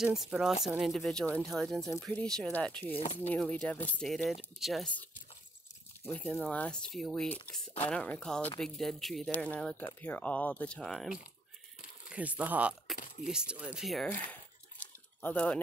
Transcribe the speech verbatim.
but also an individual intelligence. I'm pretty sure that tree is newly devastated just within the last few weeks. I don't recall a big dead tree there, and I look up here all the time because the hawk used to live here. Although it